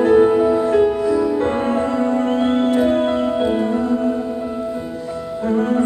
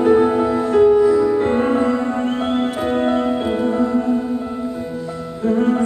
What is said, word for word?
(no speech)